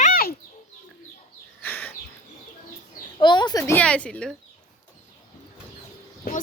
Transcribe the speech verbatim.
ও মশা দিয়ে আসিল